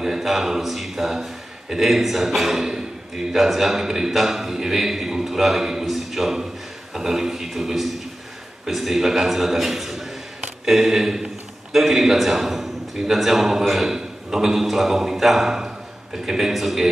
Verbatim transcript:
In realtà una visita ed densa, che vi ringrazio anche per i tanti eventi culturali che in questi giorni hanno arricchito questi, queste vacanze natalizie. E noi ti ringraziamo, ti ringraziamo come nome di tutta la comunità, perché penso che